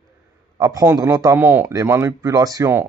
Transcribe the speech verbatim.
apprendre notamment les manipulations